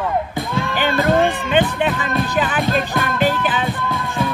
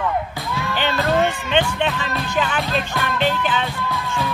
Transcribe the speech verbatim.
امروز مثل همیشه هر یک شنبه‌ای که از